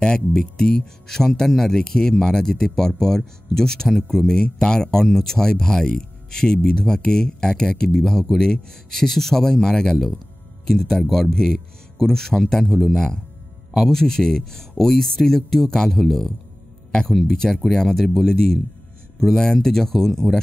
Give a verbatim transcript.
এক ব্যক্তি সন্তান না রেখে মারা যেতে পরপর জ্যেষ্ঠানুক্রমে তার অন্য ছয় ভাই সেই বিধবাকে একে একে বিবাহ করে শেষে সবাই মারা গেল, কিন্তু তার গর্ভে কোনো সন্তান হলো না। অবশেষে ওই স্ত্রীলোকটিও কাল হলো। এখন বিচার করে আমাদের বলে দিন, প্রলয়ান্তে যখন ওরা